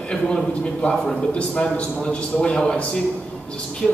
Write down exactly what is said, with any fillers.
Everyone would make dua for him, but this man, subhanAllah, just the way how I see it, is just killing.